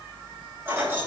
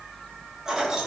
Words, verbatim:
(no speech)